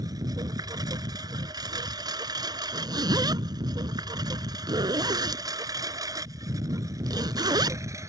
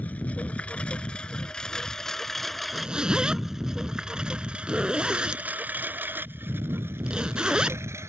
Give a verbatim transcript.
(no speech)